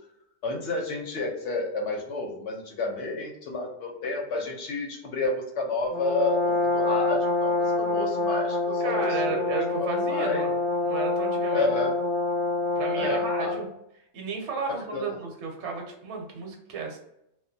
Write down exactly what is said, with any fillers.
Antes a gente, você é mais novo, mas antigamente, no meu tempo, a gente descobria música nova no rádio, com a música do Moço Mágico. Cara, era, era o que eu fazia, né? Não era tão antigamente. É, pra mim é. era rádio. E nem falava o nome da música, eu ficava tipo, mano, que música que é essa?